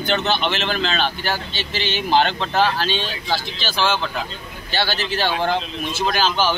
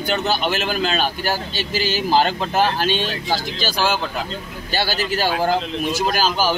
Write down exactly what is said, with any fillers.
चड करून अवेलेबल मेळना कित्याक एक तरी म्हारग पडटा आनी प्लास्टिकचे सवय पडटा त्या खातीर कित्याक खबर आहा म्युन्सिपालिटीन आमकां